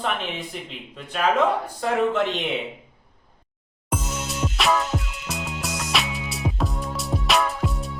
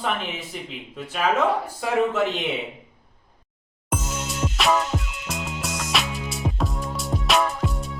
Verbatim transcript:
સમોસાની recipe. તો ચાલો શરૂ કરીએ.